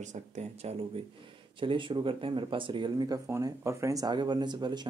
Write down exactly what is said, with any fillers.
कर सकते हैं। चलो भाई चलिए शुरू करते हैं। मेरे पास रियलमी का फ़ोन है और फ्रेंड्स आगे बढ़ने से पहले